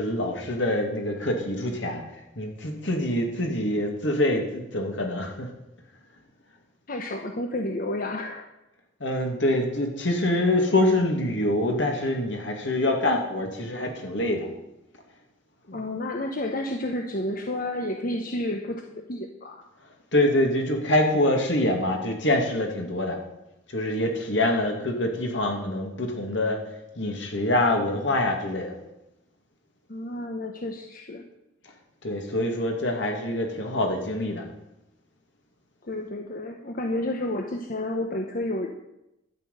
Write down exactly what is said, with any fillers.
老师的那个课题出钱，你自自己自己自费怎么可能？太爽了，公费旅游呀！嗯，对，这其实说是旅游，但是你还是要干活儿，其实还挺累的。哦，那那这但是就是只能说也可以去不同的地方。对对对，就开阔视野嘛，就见识了挺多的，就是也体验了各个地方可能不同的饮食呀、文化呀之类的。啊，那确实是。对，所以说这还是一个挺好的经历的。对对对，我感觉就是我之前我本科有